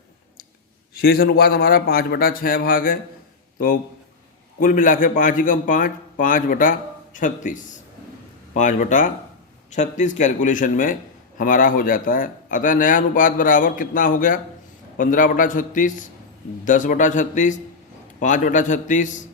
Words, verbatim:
शेष अनुपात हमारा पाँच बटा छः भाग है, तो कुल मिला के पाँच एकम पाँच, पाँच बटा छत्तीस, पाँच बटा छत्तीस कैलकुलेशन में हमारा हो जाता है। अतः नया अनुपात बराबर कितना हो गया, पंद्रह बटा छत्तीस, दस बटा छत्तीस, पाँच बटा छत्तीस,